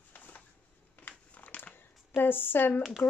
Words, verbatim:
There's some